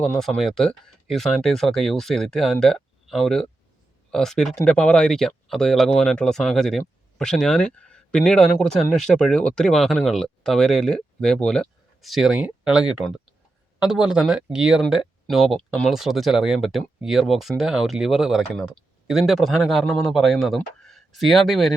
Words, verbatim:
വന്ന സമയത്ത് ഈ സാനിറ്റൈസറൊക്കെ യൂസ് ചെയ്തിട്ട് അതിൻ്റെ ആ ഒരു സ്പിരിറ്റിൻ്റെ പവറായിരിക്കാം അത് ഇളകുവാനായിട്ടുള്ള സാഹചര്യം. പക്ഷെ ഞാൻ പിന്നീട് അതിനെക്കുറിച്ച് അന്വേഷിച്ചപ്പോൾ ഒത്തിരി വാഹനങ്ങളിൽ തവേരയിൽ ഇതേപോലെ സ്റ്റിയറിങ് ഇളകിയിട്ടുണ്ട്. അതുപോലെ തന്നെ ഗിയറിൻ്റെ നോബും നമ്മൾ ശ്രദ്ധിച്ചാൽ അറിയാൻ പറ്റും, ഗിയർ ബോക്സിൻ്റെ ആ ഒരു ലിവർ വിറയ്ക്കുന്നത്. ഇതിൻ്റെ പ്രധാന കാരണമെന്ന് പറയുന്നതും സി ആർ ഡി വേരിയൻ്റ്